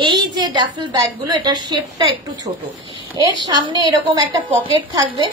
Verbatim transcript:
এই যে ডাফেল ব্যাগগুলো, এটার শেপটা একটু ছোট, এর সামনে এরকম একটা পকেট থাকবে,